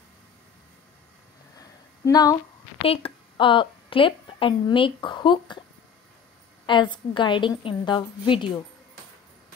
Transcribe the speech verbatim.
Now take a clip and make hook as guiding in the video.